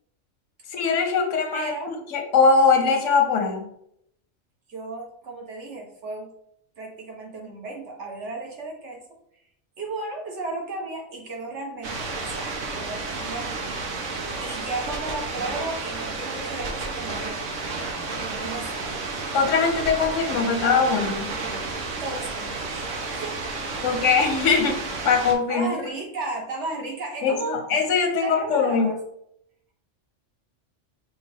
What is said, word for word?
Si yo le echo crema de Pero leche o leche evaporada. yo, como te dije, fue un- prácticamente un invento. Había una leche de queso y bueno, eso era lo que había y quedó realmente riquísimo, quedó muy rico. Y ya cuando la pruebo y no tiene leche de queso, como que eh, no sé, Otra gente te confirmó que estaba bueno. todos juntos. Porque para Estaba confirmar. rica, estaba rica. Es Eso, como, eso yo tengo ¿sabes qué problema. pasa?